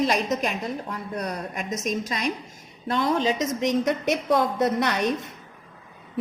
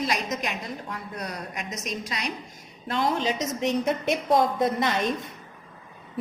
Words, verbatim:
light the candle on the at the same time. Now let us bring the tip of the knife